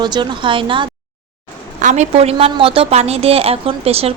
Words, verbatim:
প্রয়োজন হয় না। আমি পরিমাণ মতো পানি দিয়ে এখন প্রেসার